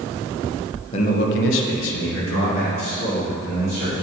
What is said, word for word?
Then the looking is facing either drawbacks, slope, and uncertainty.